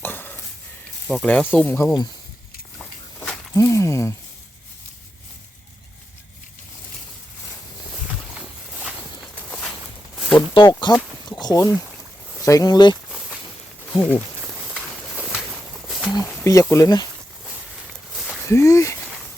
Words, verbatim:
บอกแล้วซุ่มครับผมอืมฝนตกครับทุกคนเซ็งเลยโอ้เปียกกูเลยนะเฮ้ย